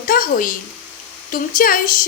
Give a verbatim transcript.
मोठा होईल. तुमचे आयुष्य